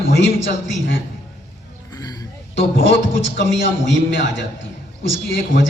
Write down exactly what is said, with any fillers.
मुहिम चलती है तो बहुत कुछ कमियां मुहिम में आ जाती है। उसकी एक वजह